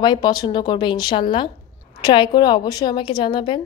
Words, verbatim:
সবাই পছন্দ করবে ইনশাল্লাহ। ট্রাই করে অবশ্যই আমাকে জানাবেন।